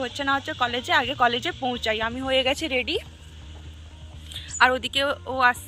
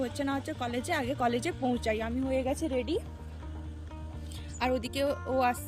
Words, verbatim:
হচ্ছে না হচ্ছে কলেজে, আগে কলেজে পৌঁছাই। আমি হয়ে গেছি রেডি, আর ওদিকে ও আস